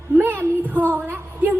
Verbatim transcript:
แม่มีทองแล้วยัง